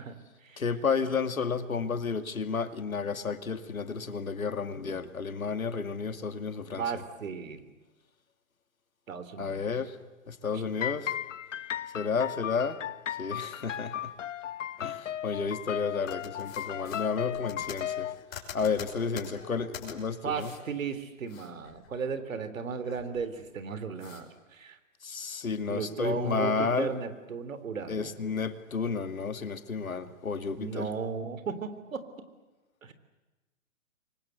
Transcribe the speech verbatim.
¿Qué país lanzó las bombas de Hiroshima y Nagasaki al final de la Segunda Guerra Mundial? ¿Alemania, Reino Unido, Estados Unidos o Francia? Fácil. Estados Unidos. A ver, Estados Unidos. ¿Será? ¿Será? Sí. Bueno, yo vi historias, la verdad que soy un poco malo. Me da miedo como en ciencias. A ver, esto es de ciencia. ¿Cuál es? Más tú, ¿no? Facilísima. ¿Cuál es el planeta más grande del sistema solar? Si no Plutón, estoy mal, Júpiter, Neptuno, Urano. Es Neptuno, ¿no? Si no estoy mal. O Júpiter. No.